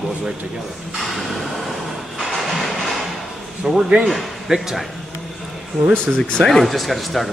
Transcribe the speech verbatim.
goes right together. So we're gaining big time. Well, this is exciting. Now I just got to start